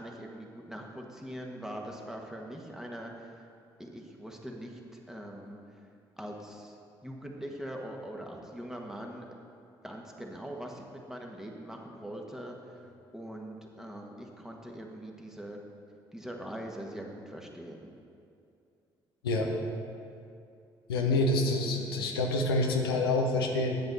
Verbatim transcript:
nicht irgendwie gut nachvollziehen, weil das war für mich eine, ich wusste nicht ähm, als Jugendlicher oder, oder als junger Mann ganz genau, was ich mit meinem Leben machen wollte. Und ähm, ich konnte irgendwie diese, diese Reise sehr gut verstehen. Ja, ja, nee, das, das, das, ich glaube, das kann ich zum Teil auch verstehen.